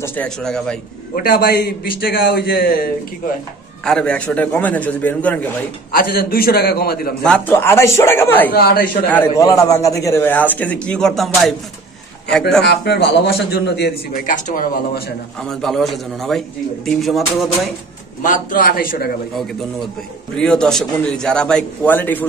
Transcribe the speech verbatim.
দশ টাকা একশো টাকা ভাই ওটা ভাই বিশ টাকা ওই যে কি কয় আরে ভাই একশো টাকা কমে দেন যদি বেরুন করেন কে ভাই আচ্ছা আচ্ছা দুইশো টাকা কমা দিলাম মাত্র আড়াইশো টাকা ভাই আড়াইশো টাকা আরে গলাটা ভাঙা দেখে রে ভাই আজকে যে কি করতাম ভাই একদম আপনার ভালোবাসার জন্য দিয়ে দিছি ভাই কাস্টমারের ভালোবাসা না আমার ভালোবাসার জন্য না ভাই তিনশো মাত্র কত ভাই মাত্র আঠাইশো টাকা ভাই ওকে ধন্যবাদ ভাই প্রিয় দর্শক মণ্ডলী যারা ভাই কোয়ালিটি